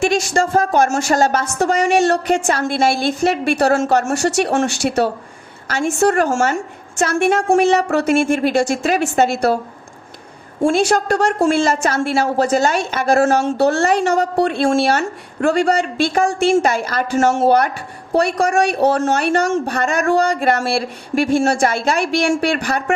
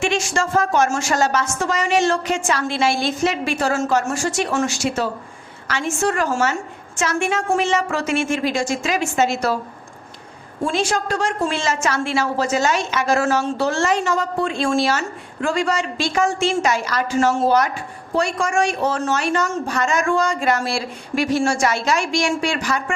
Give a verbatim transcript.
তিরিশ দফা কর্মশালা বাস্তবায়নের লক্ষ্যে চান্দিনায় লিফলেট বিতরণ কর্মসূচি অনুষ্ঠিত। আনিসুর রহমান, চান্দিনা কুমিল্লা প্রতিনিধির ভিডিওচিত্রে বিস্তারিত। উনিশ অক্টোবর কুমিল্লা চান্দিনা উপজেলায় এগারো নং দোল্লাই নবাবপুর ইউনিয়ন রবিবার বিকাল তিনটায় আট নং ওয়ার্ড কৈকরই ও নয় নং ভাড়ারুয়া গ্রামের বিভিন্ন জায়গায় বিএনপির ভারপ্রাপ্ত